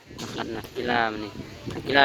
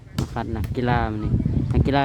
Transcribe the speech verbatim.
นักกีฬามันนี่นักกีฬา